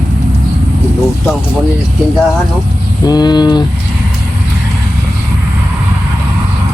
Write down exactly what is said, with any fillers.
Lutang ko pa nila sa tindahan, no? Hmm.